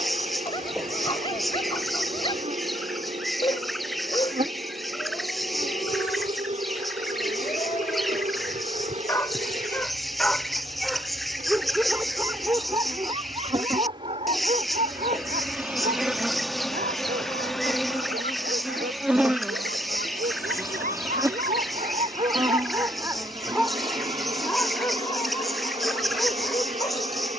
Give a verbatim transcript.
(no speech)